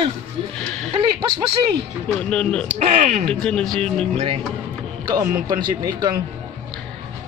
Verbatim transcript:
Dali, paspas eh. Wala na. Daghan na siya. Kau ang magpansit ni Ikang.